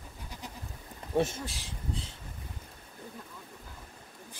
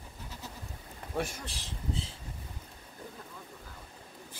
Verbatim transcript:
وش وش وش